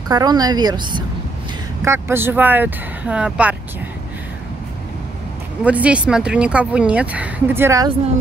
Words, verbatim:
коронавируса. Как поживают э, парки? Вот здесь, смотрю, никого нет, где разные